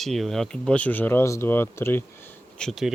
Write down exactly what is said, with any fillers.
сіли. А тут бачу вже раз, два, три, чотири.